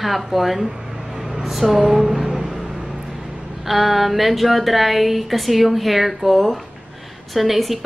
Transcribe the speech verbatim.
hapon. So, uh, medyo dry kasi yung hair ko. So, naisipan